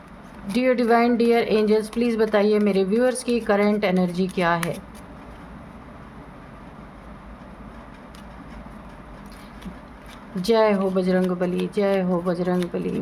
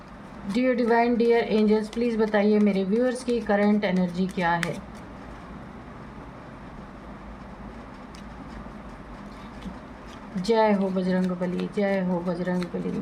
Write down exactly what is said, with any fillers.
Dear divine, dear angels, please बताइए मेरे viewers की करंट एनर्जी क्या है। जय हो बजरंग बली, जय हो बजरंग बली।